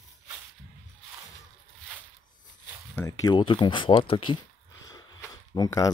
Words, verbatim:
Olha aqui outro com foto aqui. Bom caso.